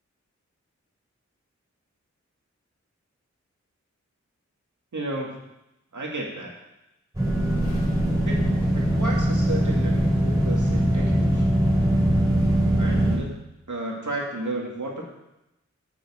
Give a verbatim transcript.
You know, I get that. It requires a certain level of literacy and dedication. I uh, try to learn water